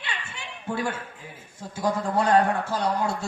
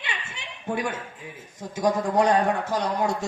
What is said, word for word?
পরিবারে সত্যি কথা তো বলা হবে না, তাহলে আমার